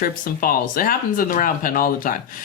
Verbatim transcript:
trips and falls. It happens in the round pen all the time.